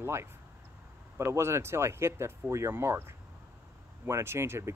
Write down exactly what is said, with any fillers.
life. But it wasn't until I hit that four-year mark when a change had begun.